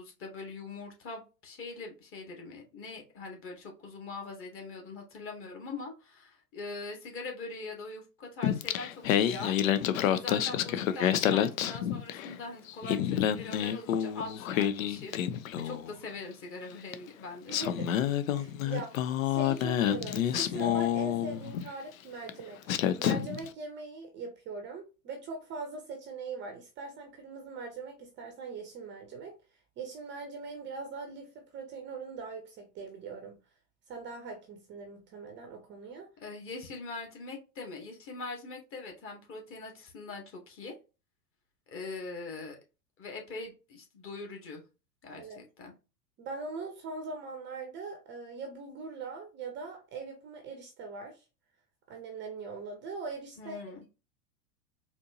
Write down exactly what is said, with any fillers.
İşte böyle yumurta şeyle şeyleri mi ne, hani böyle çok uzun muhafaza edemiyordun hatırlamıyorum ama e, sigara böreği ya da o yufka tarzı şeyler çok Hej, jag gillar inte att prata så jag ska sjunga istället. Himlen är oskyldigt blå. Som ögon när barnen är små. Slut. Mercimek yemeği yapıyorum ve çok fazla seçeneği var. İstersen kırmızı mercimek, istersen yeşil mercimek. Yeşil mercimeğin biraz daha lif ve protein oranı daha yüksek diye biliyorum. Sen daha hakimsindir muhtemelen o konuya. Ee, yeşil mercimek de mi? Yeşil mercimek de evet, hem protein açısından çok iyi ee, ve epey işte doyurucu gerçekten. Evet. Ben onu son zamanlarda e, ya bulgurla ya da ev yapımı erişte var. Annemlerin yolladığı. O erişte hmm.